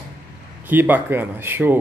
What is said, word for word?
Que bacana, show!